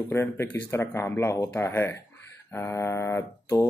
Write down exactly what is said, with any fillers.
Ukraine पे किसी तरह का हमला होता है आ, तो